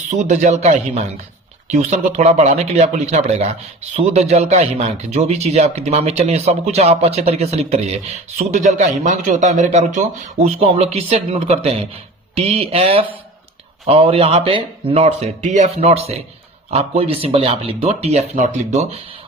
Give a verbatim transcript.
शुद्ध जल का हिमांक। क्वेश्चन को थोड़ा बढ़ाने के लिए आपको लिखना पड़ेगा शुद्ध जल का हिमांक। जो भी चीजें आपके दिमाग में चल रही है सब कुछ आप अच्छे तरीके से लिखते रहिए। शुद्ध जल का हिमांक जो होता है मेरे प्यारे बच्चों, उसको हम लोग किससे डिनोट करते हैं, टी एफ और यहाँ पे नॉट से, टी एफ नॉट से। आप कोई भी सिंबल यहाँ पे लिख दो, टी एफ नॉट लिख दो।